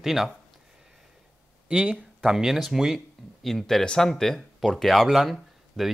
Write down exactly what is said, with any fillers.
Y también es muy interesante porque hablan